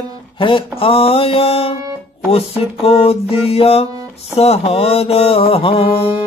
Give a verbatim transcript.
है आया, उसको दिया सहारा।